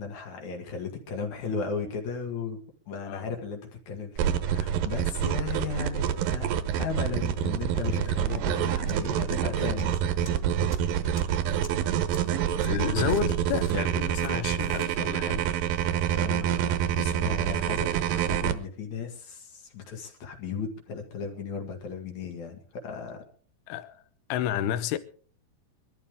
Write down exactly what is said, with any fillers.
ده انا ح- يعني خليت الكلام حلو قوي كده، وما انا اه. عارف اللي انت بتتكلم فيه. بس يعني هتبقى املا ان انت مش هتخليها يعني هتبقى فاهم. زودتها يعني مثلا عشرين ألف ولا حاجة. آه بس انا يعني عايز اقول لك يعني ان في ناس بتفتح بيوت ب ثلاثة آلاف جنيه و اربعة آلاف جنيه يعني ف. أ- أنا عن نفسي